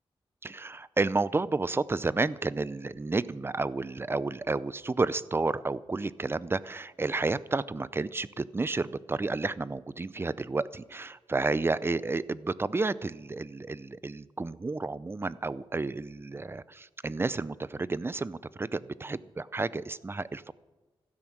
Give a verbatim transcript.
الموضوع ببساطة زمان كان ال النجم أو ال أو ال أو الsuper star أو كل الكلام ده، الحياة بتاعته ما كانتش بتتنشر بالطريقة اللي إحنا موجودين فيها دلوقتي، فهي آآ آآ بطبيعة ال ال ال الجمهور عمومًا أو آآ ال الناس المتفرجة، الناس المتفرجة بتحب حاجة اسمها الف